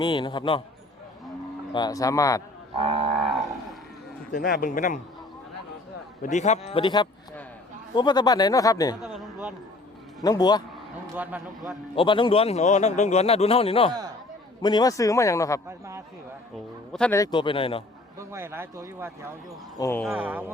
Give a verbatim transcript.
นี่นะครับเนาะก็สามารถเจอหน้าบึงไปนำสวัสดีครับสวัสดีครับโอ้ปัตตานีไหนเนาะครับนี่น้องบัวน้องดวนมันน้องดวนโอ้บ้านน้องดวนโอ้น้องดวนน่าดุนเฮานี่เนาะมื้อนี้มาซื้อมาหยังเนาะครับมาซื้อโอ้ท่านได้เล็กตัวไปหน่อยเนาะเบิ่งไว้หลายตัวอยู่ว่าแถวอยู่โอ้